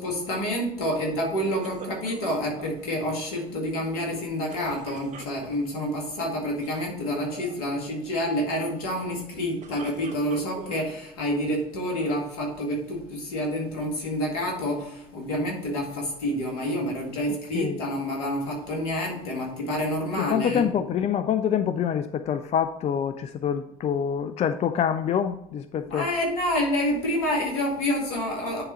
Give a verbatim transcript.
spostamento e da quello che ho capito è perché ho scelto di cambiare sindacato, cioè sono passata praticamente dalla C I S L alla C G I L, ero già un'iscritta, capito? Lo so che ai direttori il fatto che tu sia dentro un sindacato ovviamente dà fastidio, ma io mi ero già iscritta, non mi avevano fatto niente, ma ti pare normale? Quanto tempo prima, quanto tempo prima rispetto al fatto c'è stato il tuo, cioè il tuo cambio rispetto a... Eh no, prima io, io sono...